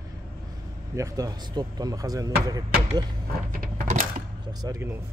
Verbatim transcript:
Bu yoqda stoplarni xazanda o'zi olib berdi. Yaxshi original